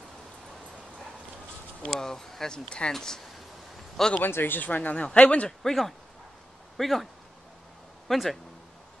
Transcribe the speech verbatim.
Whoa, that's intense. Oh, look at Windsor, he's just running down the hill. Hey, Windsor, where you going? Where you going? Windsor.